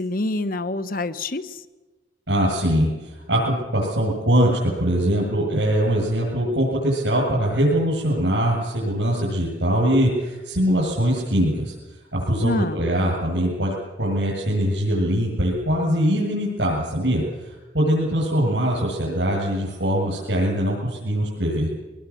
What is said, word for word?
Celina ou os raios-x? Ah, sim. A computação quântica, por exemplo, é um exemplo com potencial para revolucionar segurança digital e simulações químicas. A fusão Ah, nuclear também pode promete energia limpa e quase ilimitada, sabia? Podendo transformar a sociedade de formas que ainda não conseguimos prever.